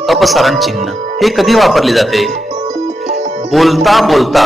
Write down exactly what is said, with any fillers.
अपसारण चिन्ह हे कधी वापरले जाते? बोलता बोलता